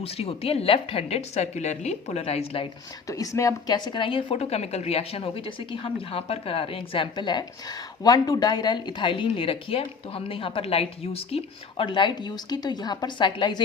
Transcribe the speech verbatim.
दूसरी होती है left handed circularly polarised light. तो इसमें अब कैसे कराएंगे, फोटोकेमिकल रिएक्शन होगी, जैसे कि हम यहाँ पर करा रहे हैं। एग्जाम्पल है वन टू डायराइल इथाइलिन ले रखी है, तो हमने यहाँ पर लाइट यूज़ की और लाइट यूज़ की तो यहाँ पर साइक्लाइजेशन